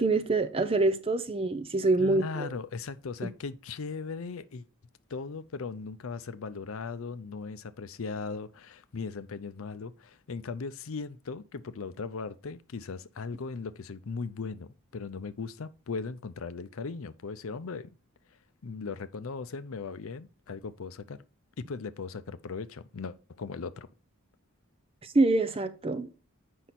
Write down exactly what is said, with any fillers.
tienes que hacer esto si, si soy muy buena. Claro, exacto, o sea, qué chévere y todo, pero nunca va a ser valorado, no es apreciado, mi desempeño es malo. En cambio, siento que por la otra parte, quizás algo en lo que soy muy bueno, pero no me gusta, puedo encontrarle el cariño, puedo decir, hombre, lo reconocen, me va bien, algo puedo sacar. Y pues le puedo sacar provecho, no como el otro. Sí, exacto.